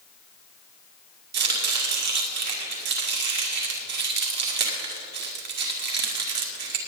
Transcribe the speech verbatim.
(no speech)